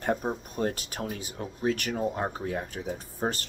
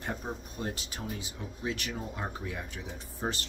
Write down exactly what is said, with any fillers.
Pepper put Tony's original arc reactor that first